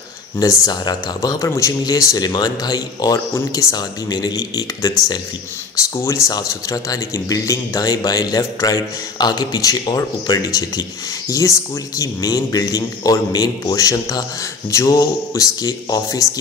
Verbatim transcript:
नज़ारा था। वहाँ पर मुझे मिले सुलेमान भाई और उनके साथ भी मैंने ली एक अदद सेल्फ़ी। स्कूल साफ़ सुथरा था लेकिन बिल्डिंग दाएं बाएं लेफ़्ट राइट आगे पीछे और ऊपर नीचे थी। ये स्कूल की मेन बिल्डिंग और मेन पोर्शन था जो उसके ऑफिस की